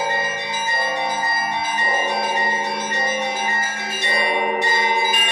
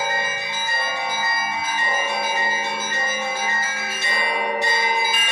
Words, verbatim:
(no speech)